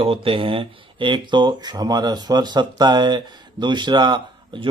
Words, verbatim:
होते हैं। एक तो हमारा स्वर सत्ता है, दूसरा